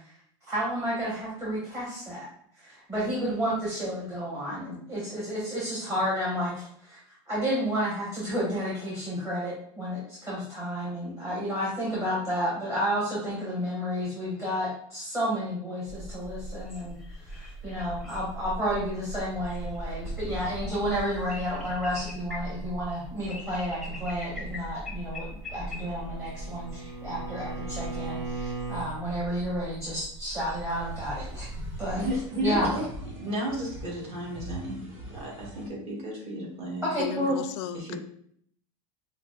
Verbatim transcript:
How am I going to have to recast that? But he would want the show to go on. It's, it's, it's, it's just hard. I'm like, I didn't want to have to do a dedication credit when it comes time. And, I, you know, I think about that, but I also think of the memories. We've got so many voices to listen, and, you know, I'll, I'll probably be the same way anyway. But yeah, Angel, whenever you're ready, I don't want to rush. If you want it, if you want me to play it, I can play it. If not, you know, I can do it on the next one after after check in. Uh, whenever you're ready, just shout it out. I've got it. But yeah, now's as good a time as any. I, I think it'd be good for you to play it. Okay, cool. Also, if you